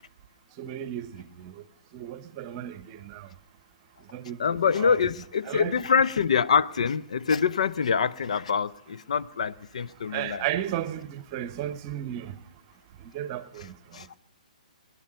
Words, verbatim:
so many years ago. So what is Spider-Man again now? He's not going to Um, but you know, overpower it's them. I it's a like. different thing they're acting. It's a different thing they're acting about. It's not like the same I, storyline. I need something different, something new. You get that point, right?